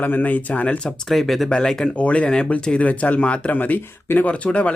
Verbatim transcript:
എന്ന ഈ channel subscribe ചെയ്ത് ബെൽ ഐക്കൺ ഓളിൽ എനേബിൾ ചെയ്ത് വെച്ചാൽ മാത്രം മതി. പിന്നെ കുറച്ചുകൂടെ